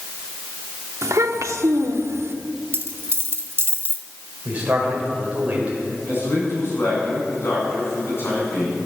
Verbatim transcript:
Puppy. We started a little late. Es wird uns leider, Doctor, for the time being.